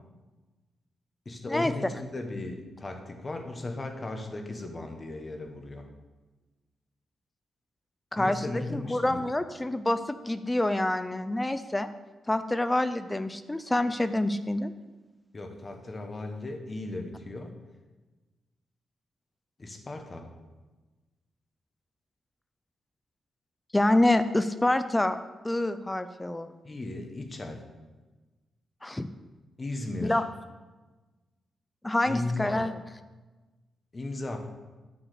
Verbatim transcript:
İşte onun Neyse. içinde bir taktik var. Bu sefer karşıdaki zıban diye yere vuruyor. Karşıdaki vuramıyor çünkü basıp gidiyor yani. Neyse. Tahterevalli demiştim. Sen bir şey demiş miydin? Yok, tahterevalli i ile bitiyor. İsparta. Yani Isparta I harfi o. İyi, İçel. İzmir. La. Hangisi karar? İmza.